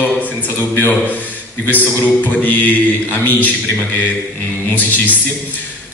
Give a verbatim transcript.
senza dubbio di questo gruppo di amici prima che mh, musicisti.